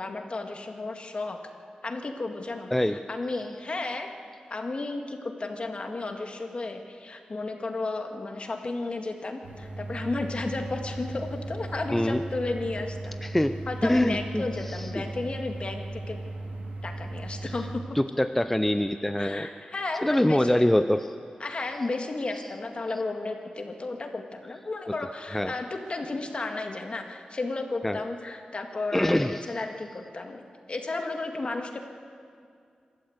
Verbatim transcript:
আমার তো অদৃশ্য হওয়ার শখ। আমি কি করব জানো? তাই? আমি হ্যাঁ, আমি কি করতাম জানো? আমি অদৃশ্য হয়ে মনে করো মানে শপিং এ যেতাম। তারপর আমার যা, যা পছন্দ হতো আমি হুম। সব তুলে নিয়ে আসতাম। হয়তো আমি ব্যাংকেও যেতাম। ব্যাংকে গিয়ে আমি ব্যাংক থেকে টাকা নিয়ে আসতাম। টুকটাক টাকা নিয়ে নিতে, হ্যাঁ। হ্যাঁ, সেটা মানে বেশ বেশি মজারই হতো। আ হ্যাঁ, বেশি নিয়ে আসতাম না। তাহলে আবার অন্যের ক্ষতি হতো। ওটা করতাম না। মনে হতো, করো হ্যাঁ, আ টুকটাক জিনিস তো আনাই যায় না? সেগুলো হ্যাঁ। করতাম। তারপর এছাড়া আর কি করতাম? এছাড়া মনে করো একটু মানুষকে